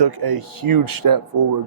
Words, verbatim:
took a huge step forward.